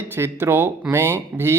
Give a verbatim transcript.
क्षेत्रों में भी